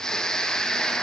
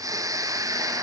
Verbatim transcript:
(no speech)